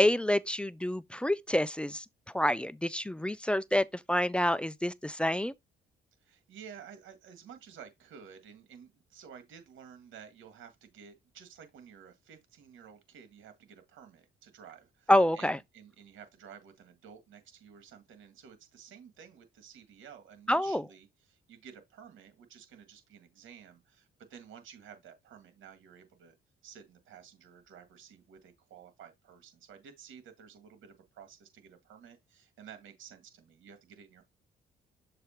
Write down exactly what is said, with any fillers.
They let you do pre-tests prior. Did you research that to find out is this the same? Yeah, I, I, as much as I could, and and so I did learn that you'll have to get, just like when you're a fifteen year old kid, you have to get a permit to drive, Oh, and, okay. and and you have to drive with an adult next to you or something. And so it's the same thing with the C D L. Oh, Initially, you get a permit, which is going to just be an exam, but then once you have that permit, now you're able to sit in the passenger or driver's seat with a qualified person. So I did see that there's a little bit of a process to get a permit, and that makes sense to me. You have to get it in your